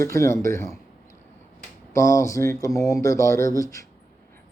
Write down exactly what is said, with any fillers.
ਸਿੱਖ ਜਾਂਦੇ ਹਾਂ ਤਾਂ ਅਸੀਂ ਕਾਨੂੰਨ ਦੇ ਦਾਇਰੇ ਵਿੱਚ